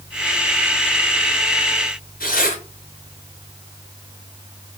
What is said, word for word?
(no speech)